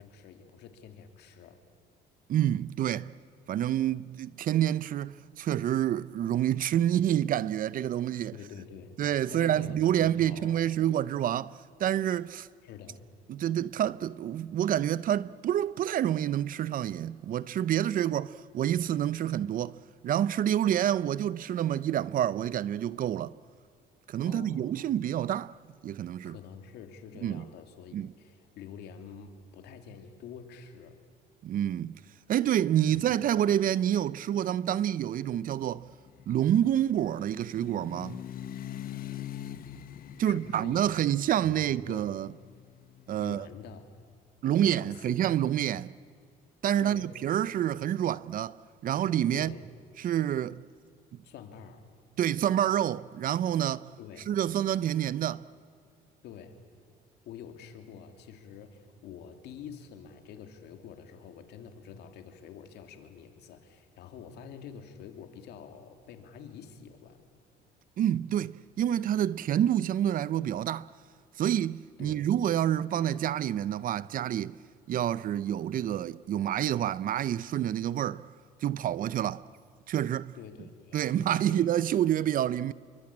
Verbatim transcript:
吃，也不是天天吃。嗯，对，反正天天吃确实容易吃腻，感觉这个东西。对对对，对，虽然榴莲被称为水果之王，但是是的。这这它的我感觉它不是不太容易能吃上瘾。我吃别的水果，我一次能吃很多，然后吃榴莲我就吃那么一两块儿，我就感觉就够了。可能它的油性比较大，也可能是。可能是是这嗯样的，所以嗯榴莲不太建议多吃。嗯，哎，对，你在泰国这边，你有吃过他们当地有一种叫做龙宫果儿的一个水果吗？就是长得很像那个呃圆的。龙眼，很像龙眼，但是它这个皮儿是很软的，然后里面是蒜瓣儿。对蒜瓣肉，然后呢吃对着酸酸甜甜的。对，我有吃过。其实我第一次买这个水果的时候，我真的不知道这个水果叫什么名字。然后我发现这个水果比较被蚂蚁喜欢。嗯，对，因为它的甜度相对来说比较大，所以你对如果要是放在家里面的话，家里要是有这个有蚂蚁的话，蚂蚁顺着那个味儿就跑过去了。确实，对对对。对蚂蚁的嗅觉比较灵敏。